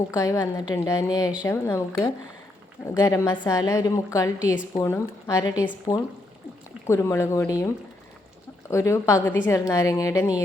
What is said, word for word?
കുക്കായി വന്നിട്ടുണ്ട്. അതിന് ശേഷം നമുക്ക് ഗരം മസാല ഒരു മുക്കാൽ ടീസ്പൂണും അര ടീസ്പൂൺ കുരുമുളക് പൊടിയും ഒരു പകുതി ചെറുനാരങ്ങയുടെ നീര്